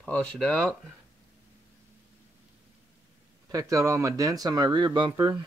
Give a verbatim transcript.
polish it out. Pecked out all my dents on my rear bumper.